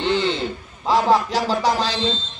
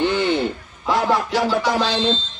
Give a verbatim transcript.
Babak yang pertama ini